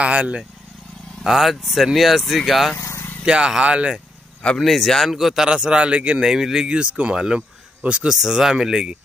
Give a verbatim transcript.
हाल है। आज सन्यासी का क्या हाल है। अपनी जान को तरस रहा लेकिन नहीं मिलेगी उसको मालूम, उसको सजा मिलेगी।